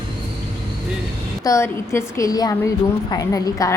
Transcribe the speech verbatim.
तर इथेच केली आम्ही रूम फायनली, कारण